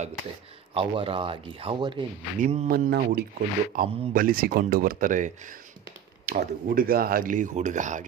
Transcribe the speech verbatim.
ಆಗುತ್ತೆ. ಅವರಾಗಿ ಅವರೇ ನಿಮ್ಮನ್ನು ಹುಡುಕಿಕೊಂಡು ಹಂಬಲಿಸಿಕೊಂಡು ಬರ್ತಾರೆ. ಅದು ಹುಡುಗ ಆಗಲಿ ಹುಡುಗ ಆಗಲಿ.